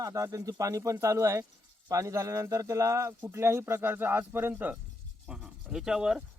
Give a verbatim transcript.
आता त्यांची पाणी पण चालू आहे. पाणी झाल्यानंतर त्याला कुठल्याही प्रकारचं आजपर्यंत ह्याच्यावर